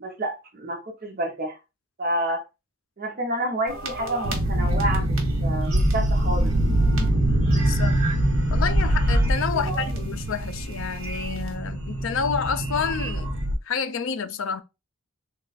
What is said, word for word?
بس لا ما كنتش برتاح. فاكتشفت ان انا هوايتي حاجه متنوعه مش مش ثابته خالص. بالظبط. والله ح- التنوع حلو مش وحش يعني، التنوع اصلا حاجة جميلة بصراحة.